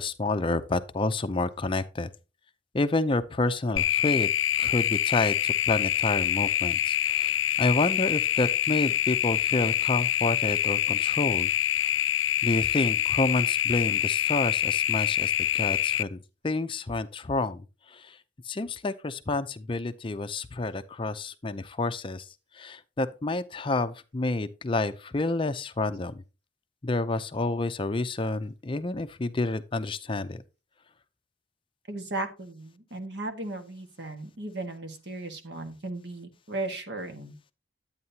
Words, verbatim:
smaller but also more connected. Even your personal fate could be tied to planetary movements. I wonder if that made people feel comforted or controlled. Do you think humans blame the stars as much as the gods when things went wrong? It seems like responsibility was spread across many forces that might have made life feel less random. There was always a reason, even if we didn't understand it. Exactly. And having a reason, even a mysterious one, can be reassuring.